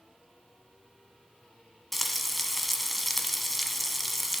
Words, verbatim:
(no speech)